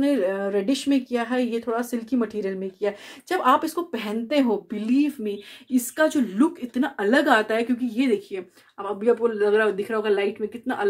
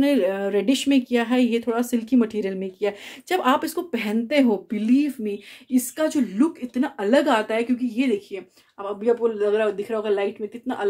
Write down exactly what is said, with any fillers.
Reddish में किया है, ये थोड़ा सिल्की मटेरियल में किया है। जब आप इसको पहनते हो, बिलीव मी, इसका जो लुक इतना अलग आता है, क्योंकि ये देखिए अब अभी आपको लग रहा है, दिख रहा होगा लाइट में कितना अलग